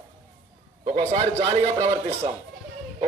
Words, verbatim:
ఒక్కోసారి జాలిగా ప్రవర్తిస్తాం,